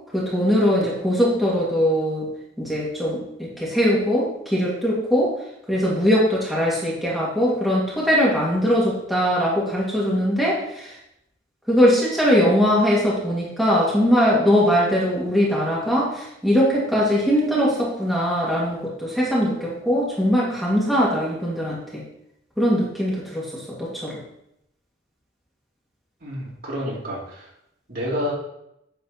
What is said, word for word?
그 돈으로 이제 고속도로도 이제 좀 이렇게 세우고 길을 뚫고 그래서 무역도 잘할 수 있게 하고 그런 토대를 만들어줬다라고 가르쳐줬는데 그걸 실제로 영화에서 보니까 정말 너 말대로 우리나라가 이렇게까지 힘들었었구나 라는 것도 새삼 느꼈고 정말 감사하다 이분들한테 그런 느낌도 들었었어 너처럼. 음, 그러니까 내가